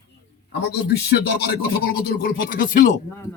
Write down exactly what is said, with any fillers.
আমাকে বিশ্বের দরবারে কথা বলবো তোর কোন পতাকা ছিল?